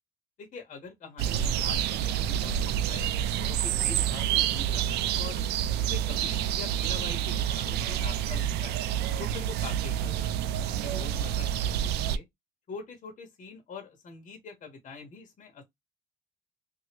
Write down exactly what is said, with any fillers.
देखिए, अगर कहानी में रात की वक़्त होता है, तो फिर देर रात में भूख लगती है और उसमें कभी या मीराबाई के बचपन से रास्ता मिलता है, तो फिर वो काफ़ी खास है। रोज़मर्रा की ज़िंदगी के छोटे-छोटे सीन और संगीत या कविताएँ भी इसमें अ